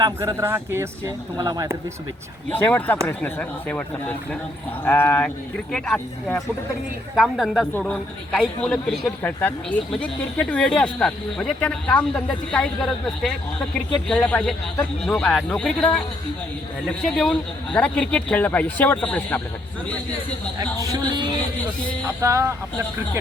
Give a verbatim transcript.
काम करत राहा के एस के. तुम्हाला माझ्यातर्फे शुभेच्छा. शेवटचा प्रश्न सर, शेवटचा प्रश्न. क्रिकेट कुठेतरी कामधंदा सोडून काही मुलं क्रिकेट खेळतात, एक म्हणजे क्रिकेट वेडे असतात, म्हणजे त्यांना कामधंद्याची काहीच गरज नसते, तर क्रिकेट खेळलं पाहिजे, तर नो नोकरीकडं लक्ष देऊन जरा क्रिकेट खेळलं पाहिजे. शेवटचा प्रश्न आपल्यासाठी. ॲक्च्युली आता आपल्या क्रिकेट